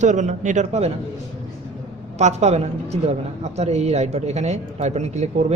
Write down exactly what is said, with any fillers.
পারবেন না, নেটওয়ার্ক পাবে না, পাথ পাবে না, চিনতে পারবে না। আপনার এই রাইট বাটন, এখানে রাইট বাটন ক্লিক করবেন।